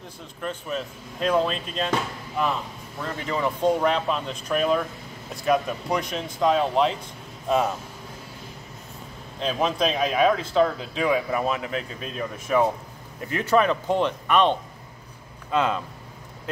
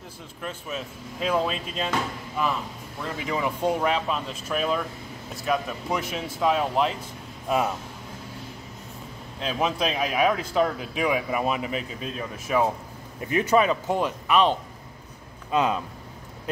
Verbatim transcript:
This is Chris with Halo Incorporated again. Um, we're going to be doing a full wrap on this trailer. It's got the push-in style lights. Um, and one thing, I, I already started to do it, but I wanted to make a video to show. If you try to pull it out, um,